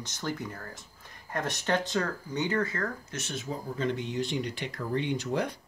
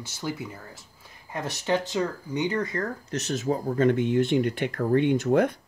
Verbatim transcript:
sleeping areas. Have a Stetzer meter here. This is what we're going to be using to take our readings with.